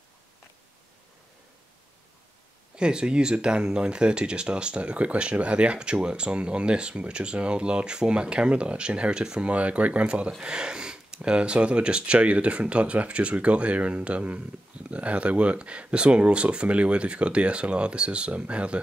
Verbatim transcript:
Okay, so user Dan nine thirty just asked a quick question about how the aperture works on, on this, which is an old large format camera that I actually inherited from my great-grandfather. Uh, so I thought I'd just show you the different types of apertures we've got here and um, how they work. This is one we're all sort of familiar with. If you've got a D S L R, this is um, how the